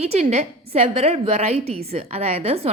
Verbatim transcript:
മീറ്റിൻ്റെ several varieties, അതായത്